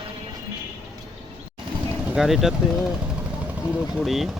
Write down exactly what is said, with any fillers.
গাড়িটাতে পুরোপুরি